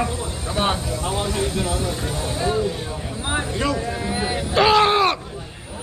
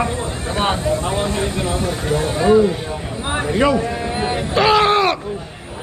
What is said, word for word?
Come on. There you go.